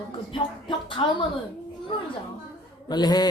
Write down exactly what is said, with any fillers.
그 벽 벽 닿으면은 홈런이잖아. 빨리 해.